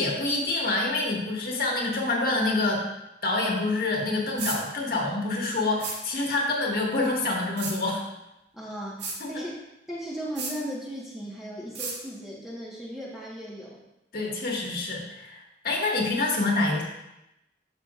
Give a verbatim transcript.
也不一定啊，因为你不是像那个《甄嬛传》的那个导演，不是那个邓小郑晓龙，不是说其实他根本没有观众想的这么多。啊，但是但是《甄嬛传》的剧情还有一些细节真的是越扒越有。对，确实是。哎，那你平常喜欢哪一